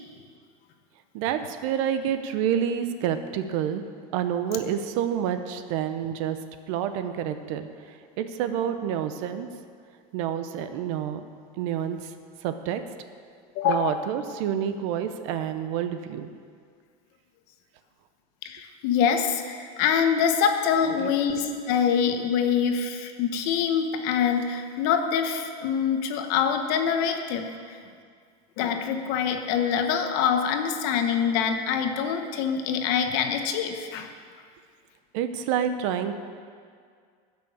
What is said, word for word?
That's where I get really skeptical. A novel is so much than just plot and character. It's about nuisance, nuance, no, nuance, subtext, the author's unique voice and worldview. Yes, and the subtle ways they weave theme and motif mm, throughout the narrative that require a level of understanding that I don't think A I can achieve. It's like trying